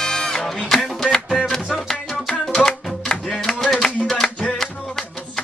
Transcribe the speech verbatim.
Mi gente te verso que yo canto, lleno de vida y lleno de emoción.